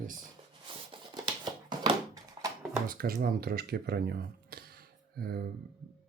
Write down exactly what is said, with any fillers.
Розкажу вам трошки про нього.